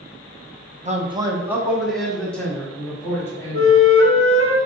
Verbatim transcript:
Tom, climb up over the edge of the tender and report it to Andy.